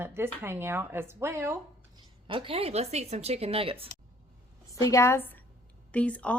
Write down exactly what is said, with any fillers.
Let this hang out as well. Okay, let's eat some chicken nuggets. See guys, these all